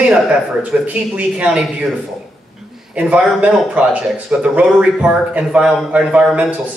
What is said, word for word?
Cleanup efforts with Keep Lee County Beautiful. Environmental projects with the Rotary Park Envi- Environmental